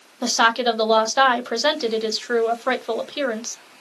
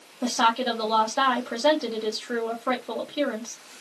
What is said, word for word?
The socket of the lost eye presented, it is true, a frightful appearance,